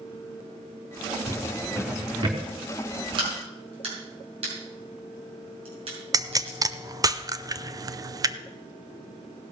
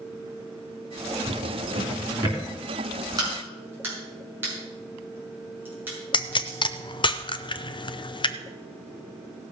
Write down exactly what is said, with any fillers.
(no speech)